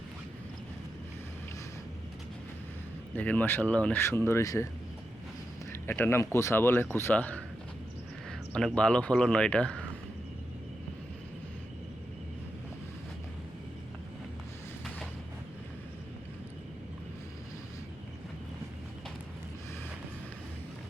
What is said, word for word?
দেখেন মাশাআল্লাহ অনেক সুন্দর হয়েছে। এটার নাম কুসা বলে, কুসা। অনেক ভালো ফলন হয় এটা।